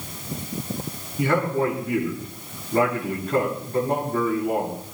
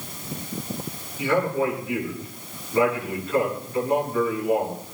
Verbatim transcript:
He had a white beard, raggedly cut, but not very long.